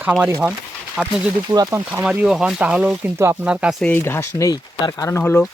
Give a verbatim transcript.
খামারি হন, আপনি যদি পুরাতন খামারিও হন তাহলেও কিন্তু আপনার কাছে এই ঘাস নেই। তার কারণ হলো